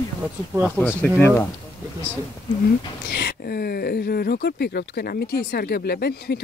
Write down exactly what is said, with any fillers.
როგორ ფიქრობთ თქვენ ამით ისარგებლებენ